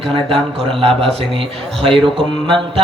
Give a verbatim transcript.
এখানে দান করে লাভ আসেনি। খায়রুকুম মান